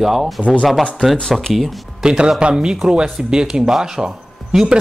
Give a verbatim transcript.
Eu vou usar bastante isso aqui. Tem entrada para micro U S B aqui embaixo, ó. E o